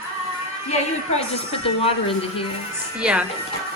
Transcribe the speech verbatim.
Yeah, you would probably just put the water into here. Yeah.